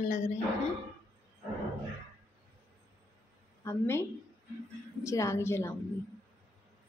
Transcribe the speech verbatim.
लग रहे हैं। अब मैं चिराग जलाऊंगी।